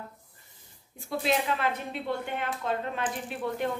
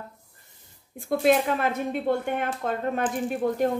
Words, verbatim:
इसको पेयर का मार्जिन भी बोलते हैं आप, क्वार्टर मार्जिन भी बोलते होंगे।